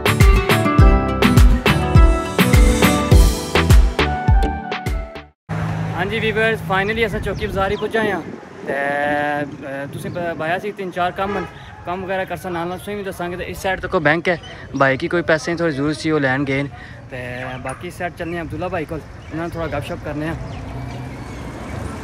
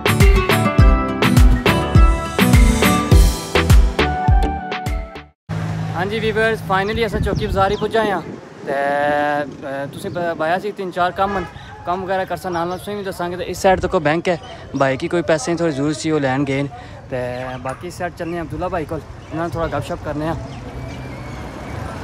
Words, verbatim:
हाँ जी viewers, finally अस चौकी बाजार ही पुज्जा हाँ। तो तुसें बाया सी तीन चार कम कम वगैरह करसा नाल तुसें भी दसांगे। तो इस साइड तो कोई बैंक है, भाई की कोई पैसे थोड़ी जरूरत सी वो लैन गए। तो बाकी इस साइड चलने अब्दुल्ला भाई को, इन्होंने थोड़ा गपशप करने।